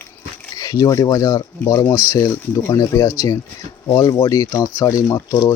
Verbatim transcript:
খিজুয়াটি বাজার বারো মাস সেল দোকানে পেয়ে যাচ্ছেন অল বডি তাঁত শাড়ি মাত্র